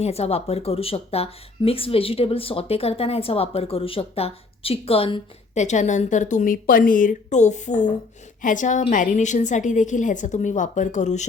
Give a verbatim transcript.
ह्याचा वापर करू शकता. मिक्स व्हेजिटेबल सॉते करताना ह्याचा वापर करू शकता. चिकन, त्याच्यानंतर तुम्ही पनीर, टोफू ह्याच्या मॅरिनेशनसाठी देखील ह्याचा तुम्ही वापर करू शकता.